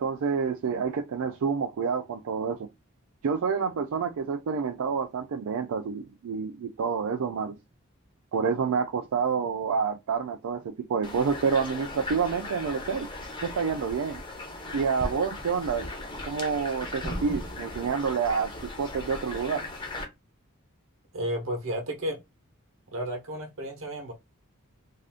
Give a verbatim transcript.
Entonces eh, hay que tener sumo cuidado con todo eso. Yo soy una persona que se ha experimentado bastante en ventas y, y, y todo eso, más por eso me ha costado adaptarme a todo ese tipo de cosas, pero administrativamente en el hotel se está yendo bien. ¿Y a vos qué onda? ¿Cómo te sentís enseñándole a chicotes de otro lugar? Eh, pues fíjate que la verdad que es una experiencia bien, bo-